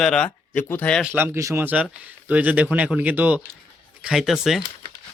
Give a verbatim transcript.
যে কোথায় আসলাম কি সমাচার। তো এই যে দেখুন এখন কিন্তু খাইতেছে